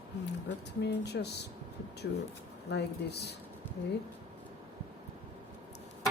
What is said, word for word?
Let me just put you like this, okay?